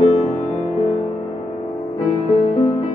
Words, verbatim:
(no speech)